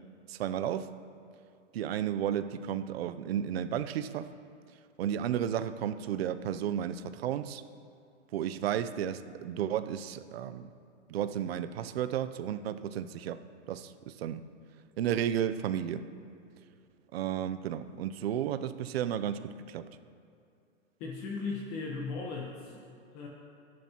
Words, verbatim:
zweimal auf. Die eine Wallet, die kommt in, in ein Bankschließfach und die andere Sache kommt zu der Person meines Vertrauens, wo ich weiß, der ist, dort, ist, ähm, dort sind meine Passwörter zu hundert Prozent sicher. Das ist dann in der Regel Familie. Ähm, genau. Und so hat das bisher immer ganz gut geklappt. Bezüglich der Wallets, äh,